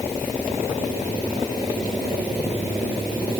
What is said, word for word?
(no speech)